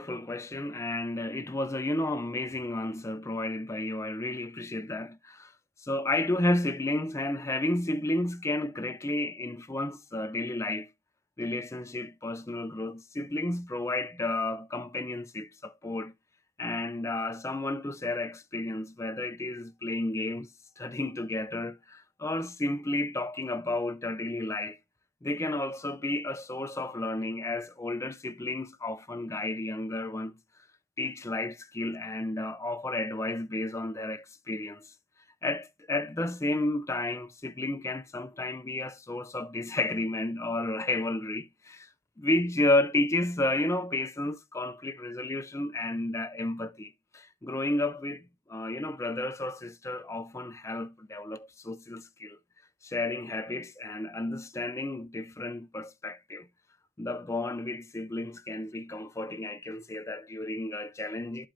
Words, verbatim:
Full question, and uh, it was a you know amazing answer provided by you. I really appreciate that. So I do have siblings, and having siblings can greatly influence uh, daily life, relationship, personal growth. Siblings provide uh, companionship, support, and uh, someone to share experience, whether it is playing games, studying together, or simply talking about uh, daily life. They can also be a source of learning, as older siblings often guide younger ones, teach life skill, and uh, offer advice based on their experience. At at the same time, sibling can sometimes be a source of disagreement or rivalry, which uh, teaches uh, you know patience, conflict resolution, and uh, empathy. Growing up with uh, you know brothers or sister often help develop social skill, sharing habits, and understanding different perspective. The bond with siblings can be comforting, I can say that, during uh, challenging